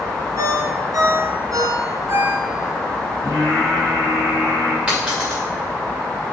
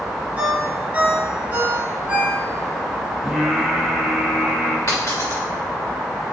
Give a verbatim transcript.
(no speech)